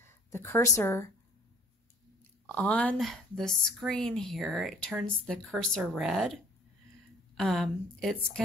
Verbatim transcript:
the cursor on the screen here, it turns the cursor red. Um, it's going